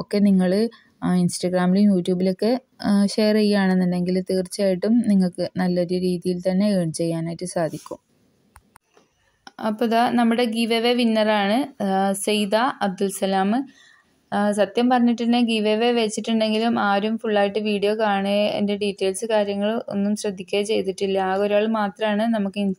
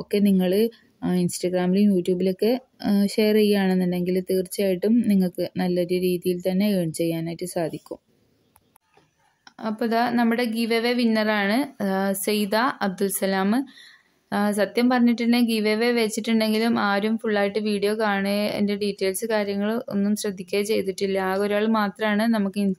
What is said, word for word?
ഒക്കെ നിങ്ങൾ ഇൻസ്റ്റഗ്രാമിലും യൂട്യൂബിലൊക്കെ ഷെയർ ചെയ്യുകയാണെന്നുണ്ടെങ്കിൽ തീർച്ചയായിട്ടും നിങ്ങൾക്ക് നല്ലൊരു രീതിയിൽ തന്നെ ഏൺ ചെയ്യാനായിട്ട് സാധിക്കും. അപ്പോൾ ഇതാ നമ്മുടെ ഗീവ് അവേ വിന്നറാണ് സെയ്ദ അബ്ദുൽ സലാം. സത്യം പറഞ്ഞിട്ടുണ്ടെങ്കിൽ ഗീവ് അവേ വെച്ചിട്ടുണ്ടെങ്കിലും ആരും ഫുള്ളായിട്ട് വീഡിയോ കാണുക എൻ്റെ ഡീറ്റെയിൽസ് കാര്യങ്ങൾ ഒന്നും ശ്രദ്ധിക്കുകയോ ചെയ്തിട്ടില്ല. ആകെ ഒരാൾ മാത്രമാണ് നമുക്ക്